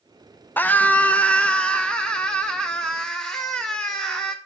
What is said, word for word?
Ah!